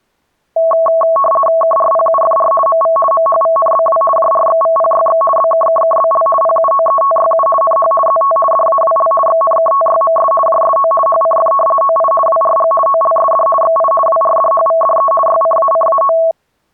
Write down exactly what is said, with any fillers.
(no speech)